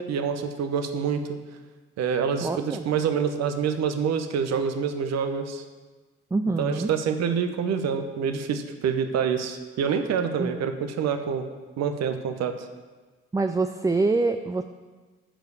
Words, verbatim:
e é um assunto que eu gosto muito. É, elas escutam tipo, mais ou menos as mesmas músicas, jogam os mesmos jogos. Uhum. Então a gente tá sempre ali convivendo. Meio difícil tipo, evitar isso. E eu nem quero também, eu quero continuar com, mantendo contato. Mas você,